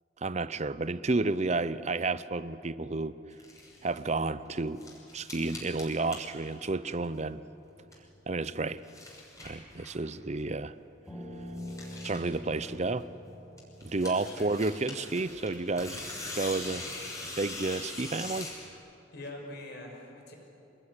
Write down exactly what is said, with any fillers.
I'm not sure, but intuitively, I, I have spoken to people who have gone to ski in Italy, Austria, and Switzerland, and I mean, it's great. Right? This is the uh, certainly the place to go. Do all four of your kids ski? So you guys go as a big uh, ski family? Yeah, we. Uh